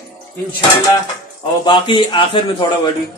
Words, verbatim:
इंशाल्लाह। और बाकी आखिर में थोड़ा वर्ड